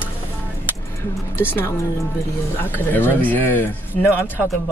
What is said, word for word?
This not one of them videos. I could have. It really is. No, I'm talking about.